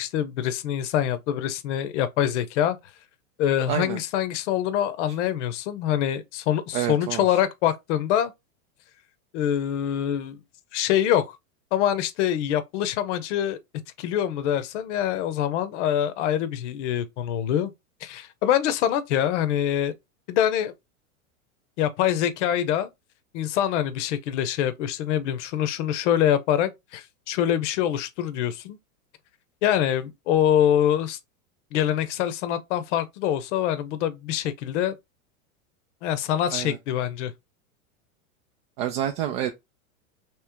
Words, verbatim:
İşte birisini insan yaptı, birisini yapay zekâ. Eee, Aynen. hangisinin hangisinin olduğunu anlayamıyorsun. Hani, sonu Evet, sonuç var. olarak baktığında, ııı, şey yok ama, hani, işte, yapılış amacı etkiliyor mu dersen, yani, o zaman, aaa, ayrı bir şey, eee, konu oluyor. Ya, bence sanat ya, hani, bir de, hani, yapay zekâyı da insan, hani, bir şekilde şey yapıyor, işte, ne bileyim, şunu şunu şöyle yaparak şöyle bir şey oluştur diyorsun. Yani, o s geleneksel sanattan farklı da olsa, hani, bu da bir şekilde, ya, sanat Aynen. şekli bence. Abi, zaten evet.